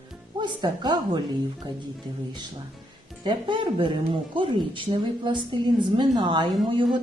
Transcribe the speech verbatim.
Ось така голівка, діти, вийшла. Тепер беремо коричневий пластилін, зминаємо його